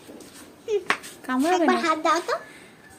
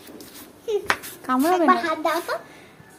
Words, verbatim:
কামড়াবে না, হাত দাও তো।